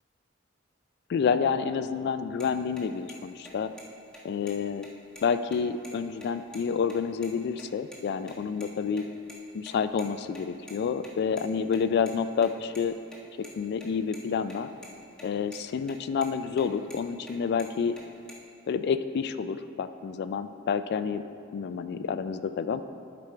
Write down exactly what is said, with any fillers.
Güzel, yani, en azından güvendiğin de biri sonuçta. Eee, belki önceden iyi organize edilirse, yani, onun da tabii müsait olması gerekiyor ve, hani, böyle biraz nokta atışı şeklinde iyi bir planla, eee, senin açından da güzel olur. Onun için de belki böyle bir ek bir iş olur baktığın zaman. Belki, hani, bilmiyorum, hani, aranızda tabii ama.